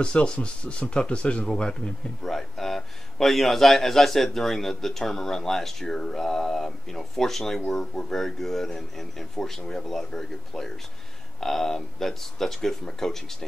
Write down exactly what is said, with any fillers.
There's still some some tough decisions will have to be made. Right. Uh, well, you know, as I as I said during the, the tournament run last year, uh, you know, fortunately we're we're very good, and, and, and fortunately we have a lot of very good players. Um, that's that's good from a coaching standpoint.